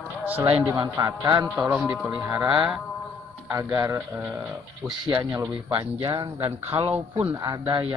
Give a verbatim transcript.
Selain dimanfaatkan, tolong dipelihara agar uh, usianya lebih panjang, dan kalaupun ada yang